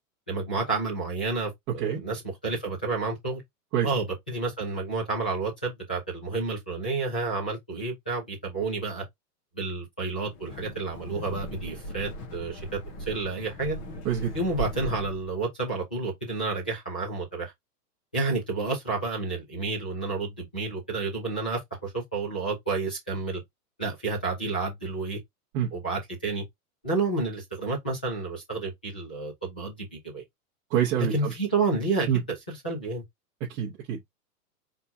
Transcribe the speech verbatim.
لمجموعات عمل معيّنة في أوكي. ناس مختلفة باتابع معاهم شغل، كويس. آه، بابتدي مثلًا مجموعة عمل على الواتساب بتاعة المهمة الفلانية، ها عملتوا إيه بتاع، بيتابعوني بقى بالفايلات والحاجات اللي عملوها بقى بيديإفات، شيتات إكسل، أي حاجة، كويس جدًا. يقوموا باعتينها على الواتساب على طول وابتدي إن أنا أراجعها معاهم وأتابعها. يعني بتبقى أسرع بقى من الإيميل وإن أنا أرُد بmail وكده، يا دوب إن أنا أفتح وأشوفها وأقول له آه كويس كمّل، لأ فيها تعديل عدِّل وإيه، إمم. وابعت لي تاني. ده نوع من الاستخدامات مثلًا اللي باستخدم فيه التطبيقات دي بإيجابية. كويس أوي. لكن طب في طبعًا ليها أكيد إمم. تأثير سلبي يعني. أكيد، أكيد.